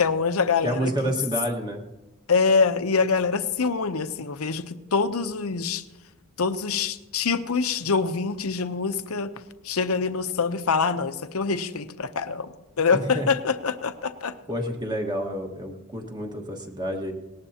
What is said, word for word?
Que é onde a Que é a galera música que da cidade, né? é, e a galera se une, assim, eu vejo que todos os todos os tipos de ouvintes de música chega ali no samba e fala, ah, não, isso aqui eu respeito pra caramba, entendeu? Poxa, que legal, eu, eu curto muito a tua cidade.